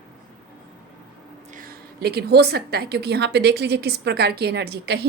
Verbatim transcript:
लेकिन हो सकता है, क्योंकि यहाँ पे देख लीजिए किस प्रकार की एनर्जी, कहीं